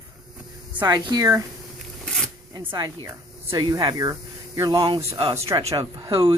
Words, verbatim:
side here and side here. So you have your, your long uh, stretch of hose